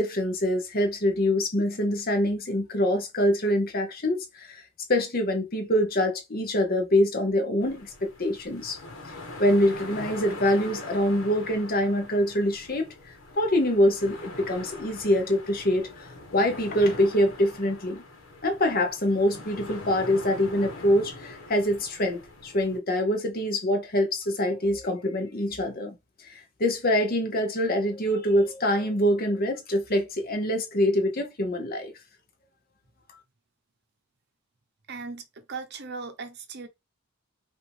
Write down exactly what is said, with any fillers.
differences helps reduce misunderstandings in cross cultural interactions, especially when people judge each other based on their own expectations. When we recognize that values around work and time are culturally shaped, not universal, it becomes easier to appreciate why people behave differently. And perhaps the most beautiful part is that even approach has its strength, showing that diversity is what helps societies complement each other. This variety in cultural attitude towards time, work, and rest reflects the endless creativity of human life. And a cultural attitude